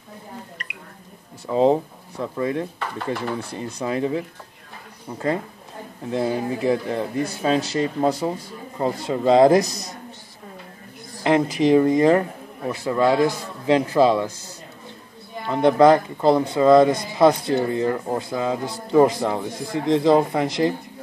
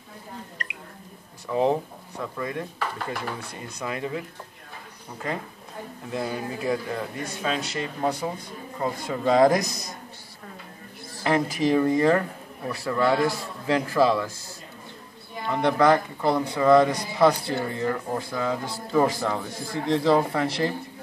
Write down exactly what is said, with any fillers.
It's all separated because you want to see inside of it. Okay? And then we get uh, these fan-shaped muscles called serratus anterior or serratus ventralis. On the back, you call them serratus posterior or serratus dorsalis. You see these are all fan-shaped?